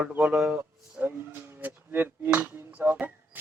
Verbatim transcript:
বলো, এই স্কুলের পিন টিন সব